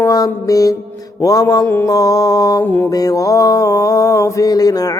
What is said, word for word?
ربك وما الله بغافل